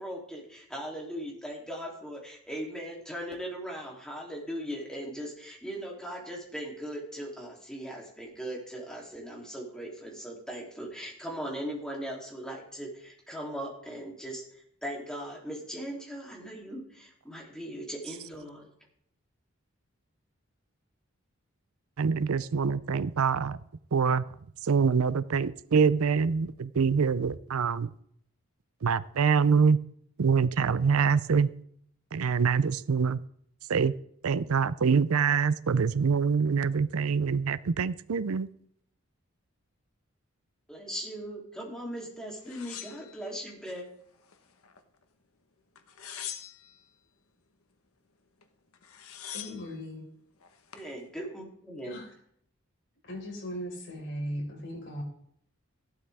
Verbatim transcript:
broken. Hallelujah. Thank God for, amen, turning it around. Hallelujah. And just, you know, God just been good to us. He has been good to us. And I'm so grateful and so thankful. Come on, anyone else would like to come up and just thank God. Miss Ginger, I know you might be with your in-law. And I just want to thank God for seeing another Thanksgiving, to be here with um, my family. We're in Tallahassee. And I just want to say thank God for you guys, for this room and everything, and happy Thanksgiving. Bless you. Come on, Miss Destiny. God bless you, babe. Good morning. Hey, good morning. I just want to say thank God